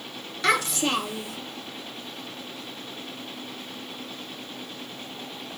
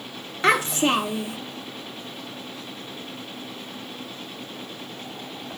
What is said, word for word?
A sei.